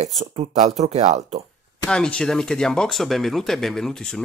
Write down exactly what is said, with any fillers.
prezzo tutt'altro che alto. Amici ed amiche di Unbox, benvenuti e benvenuti sul